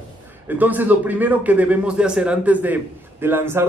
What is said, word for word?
Entonces, lo primero que debemos de hacer antes de, de lanzar